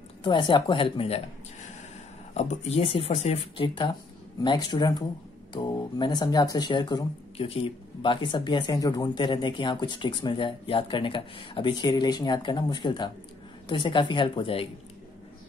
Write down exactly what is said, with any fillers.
तो ऐसे आपको हेल्प मिल जाएगा। अब ये सिर्फ और सिर्फ ट्रिक था, मैं एक स्टूडेंट हूँ तो मैंने समझा आपसे शेयर करूं, क्योंकि बाकी सब भी ऐसे हैं जो ढूंढते रहते हैं कि हाँ कुछ ट्रिक्स मिल जाए याद करने का। अभी छह रिलेशन याद करना मुश्किल था, तो इससे काफी हेल्प हो जाएगी।